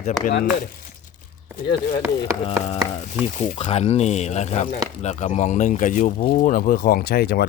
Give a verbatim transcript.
จะเป็นที่ขุขันนี่แหละครับแล้วก็มองนึงกับยูพูนะเพื่อคลองชัยจังหวัด